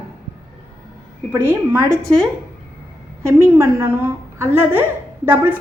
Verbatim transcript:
இப்படி மடித்து ஹெம்மிங் பண்ணணும் அல்லது டபுள்